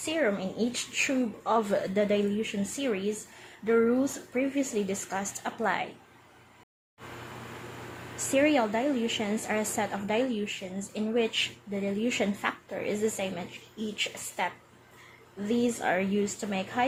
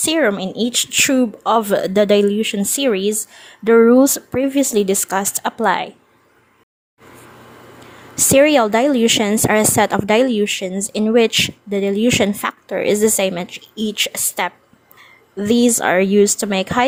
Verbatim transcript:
serum in each tube of the dilution series, the rules previously discussed apply. Serial dilutions are a set of dilutions in which the dilution factor is the same at each step. These are used to make high